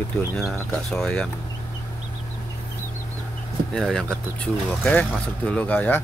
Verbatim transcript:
Videonya agak soyan. Ini yang ketujuh. Oke, masuk dulu Kak ya.